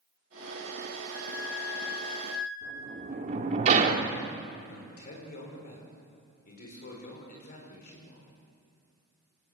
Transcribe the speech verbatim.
Tell your friend it is for your advantage.